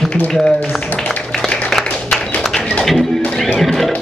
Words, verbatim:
Thank you guys.